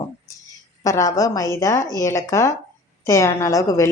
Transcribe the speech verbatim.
இப்போ ரவை மைதா ஏலக்காய் தேவையான அளவுக்கு வெள்ளம்